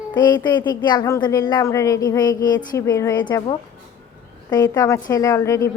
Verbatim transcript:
তো এই তো এদিক দিয়ে আলহামদুলিল্লাহ আমরা রেডি হয়ে গিয়েছি, বের হয়ে যাব। তো এই তো আমার ছেলে অলরেডি